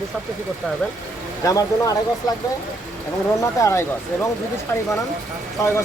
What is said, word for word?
সব কিছু করতে পারবেন। জামার জন্য আড়াই গজ লাগবে এবং রন্নাতে আড়াই গজ, এবং যদি শাড়ি বানান ছয় গজ